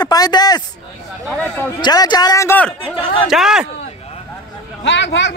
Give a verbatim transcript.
पाँच दस चले चार अंकुर चार भाग भाग